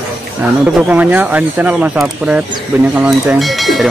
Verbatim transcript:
Nah, untuk dukungannya like channel, subscribe, bunyikan lonceng.